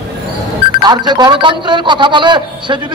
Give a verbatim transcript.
আর যে গণতন্ত্রের কথা বলে সে যদি